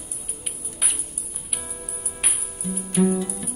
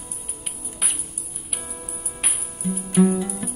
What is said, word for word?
(no speech)